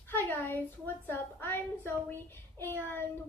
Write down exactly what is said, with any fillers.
Hi guys, what's up? I'm Zoe, and